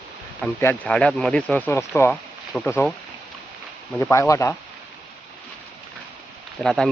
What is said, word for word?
आणि त्या झाडात मध्येच असं रस्तो हा छोटंसं म्हणजे पायवाट हा. तर आता